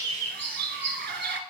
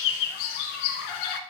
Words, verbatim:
(no speech)